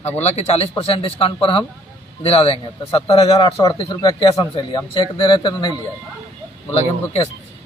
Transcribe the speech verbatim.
मैं बोला कि चालीस परसेंट डिस्काउंट पर हम दिला देंगे, तो सत्तर हजार आठ सौ अड़तीस रुपया कैश हमसे लिया। हम चेक दे रहे थे तो नहीं लिया, बोला कि हमको कैश